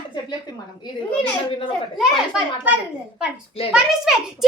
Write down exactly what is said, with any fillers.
చెప్పలేదు మనం ఇది విన్నర్ విన్నర్ ఒకటే పనిష్మెంట్